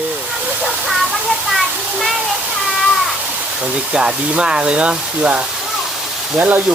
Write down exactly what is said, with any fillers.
ท่านผู้ชมคะบรรยากาศดีมากเลยค่ะบรรยากาศดีมากเลยเนาะที่ว่าเหมือนเราอยู่